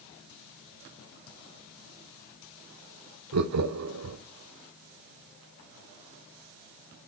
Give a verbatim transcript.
(no speech)